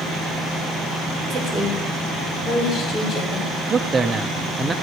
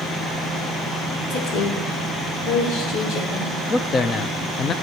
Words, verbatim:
sixteen. Look there now. Anak.